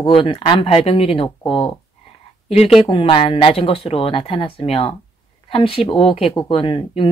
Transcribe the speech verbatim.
혹은 암 발병률이 높고 일 개국만 낮은 것으로 나타났으며 삼십오 개국은